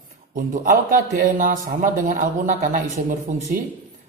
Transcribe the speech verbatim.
Untuk alka-D N A sama dengan alkuna karena isomer fungsi.